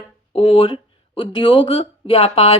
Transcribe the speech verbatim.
और उद्योग व्यापार